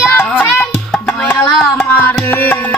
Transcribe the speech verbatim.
দয়াল আমারে